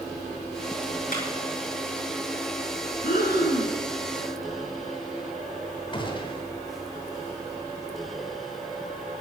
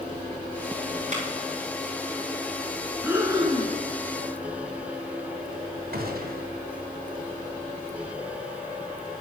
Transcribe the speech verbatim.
(no speech)